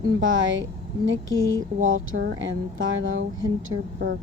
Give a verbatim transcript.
By Nikki Walter and Thilo Hinterberg.